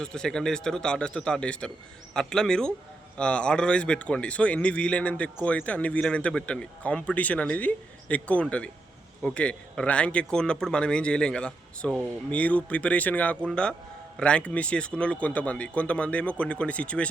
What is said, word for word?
వస్తే second day ఇస్తారు, third వస్తే థర్డ్ డే ఇస్తారు. అట్లా మీరు ఆర్డర్ వైజ్ పెట్టుకోండి. సో ఎన్ని వీలైనంత ఎక్కువ అయితే అన్ని వీలైనంత పెట్టండి. కాంపిటీషన్ అనేది ఎక్కువ ఉంటుంది. ఓకే, ర్యాంక్ ఎక్కువ ఉన్నప్పుడు మనం ఏం చేయలేం కదా. సో మీరు ప్రిపరేషన్ కాకుండా ర్యాంక్ మిస్ చేసుకున్న వాళ్ళు కొంతమంది కొంతమంది ఏమో కొన్ని కొన్ని సిచ్యువేషన్